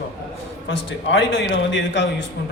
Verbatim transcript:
first Arduino you know வந்து எதுக்காக use பண்றோம்